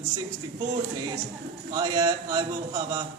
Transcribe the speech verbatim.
sixty-four days, I, uh, I will have a